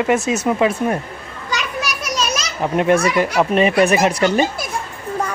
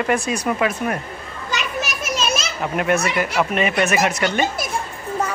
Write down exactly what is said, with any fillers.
पैसे इसमें पर्स में, पर्स में से ले ले। अपने पैसे अपने पैसे खर्च कर ले।